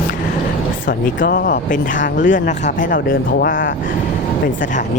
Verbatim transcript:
ส่วนนี้ก็เป็นทางเลื่อนนะครับให้เราเดินเพราะว่าเป็นสถานี